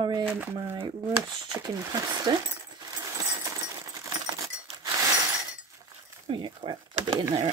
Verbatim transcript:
In my roast chicken pasta. Oh yeah, quite a bit in there